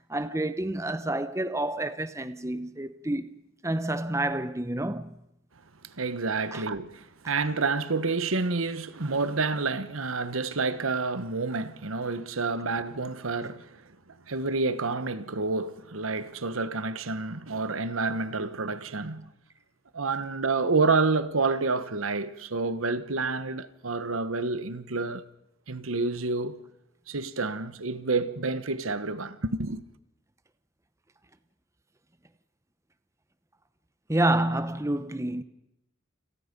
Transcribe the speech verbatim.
and creating a cycle of efficiency, safety, and sustainability. You know. Exactly. And transportation is more than like uh, just like a movement, you know, it's a backbone for every economic growth, like social connection or environmental production and uh, overall quality of life. So, well planned or uh, well inclu- inclusive systems, it be- benefits everyone. Yeah, absolutely.